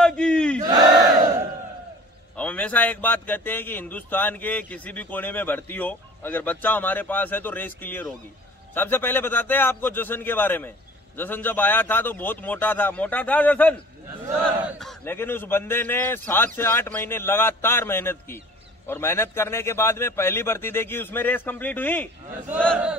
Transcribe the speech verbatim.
हम हमेशा एक बात कहते हैं कि हिंदुस्तान के किसी भी कोने में भर्ती हो, अगर बच्चा हमारे पास है तो रेस क्लियर होगी। सबसे पहले बताते हैं आपको जशन के बारे में। जशन जब आया था तो बहुत मोटा था, मोटा था जशन, लेकिन उस बंदे ने सात से आठ महीने लगातार मेहनत की और मेहनत करने के बाद में पहली भर्ती देखी, उसमें रेस कंप्लीट हुई।